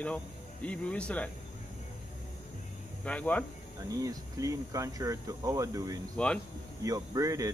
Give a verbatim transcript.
You know, Hebrew Israelite. Right, go on. And he is clean contrary to our doings. One. He upbraided